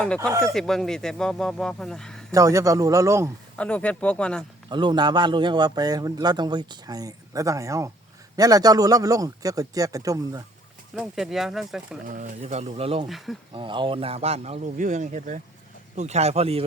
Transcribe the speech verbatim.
เดี๋ยวคนก็สิเบิ่งดีแต่บ่บ่บ่เพิ่นน่ะเจ้าอย่าไปเอารูปแล้วลงเอารูปเพชรปกว่านั่นเอารูปหน้าบ้านรูปยังก็ว่าไปเราต้องไปให้แล้วต้องให้เฮาแม่นแล้วเจ้ารูปเราไปลงแกก็แจกกระจุ่มลงเจ็ดเดียวลงไปเอออย่าไปเอารูปแล้วลงเอาหน้าบ้านเอารูปวิวยังเฮ็ดเลยลูกชายพอดี